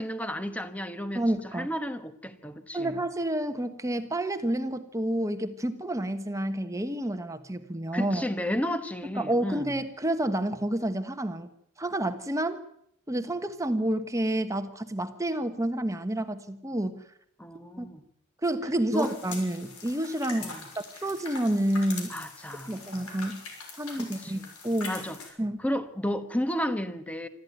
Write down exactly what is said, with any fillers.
있는 건 아니지 않냐 이러면 진짜 할 그러니까. 말은 없겠다. 근데 그치? 사실은 그렇게 빨래 돌리는 것도 이게 불법은 아니지만 그냥 예의인 거잖아, 어떻게 그치, 보면. 그러니까, 매너지. 어, 응. 근데 그래서 나는 거기서 이제 화가 난, 화가 났지만, 또 이제 성격상 뭐 이렇게 나도 같이 맞대응하고 그런 사람이 아니라 가지고, 어, 어. 그리고 그게 무서웠어, 너, 나는. 이웃이랑 어. 진짜 틀어지면은, 맞아. 그렇게 있잖아, 그 사는 게. 그치. 오, 맞아. 응. 그럼 너 궁금한 게 있는데